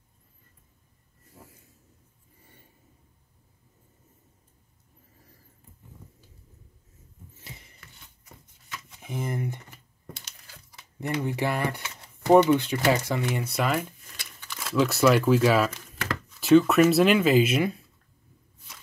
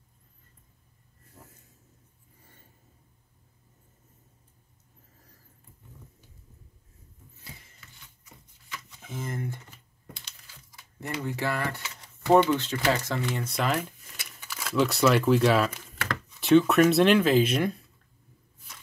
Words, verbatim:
And then we got four booster packs on the inside. Looks like we got two Crimson Invasion,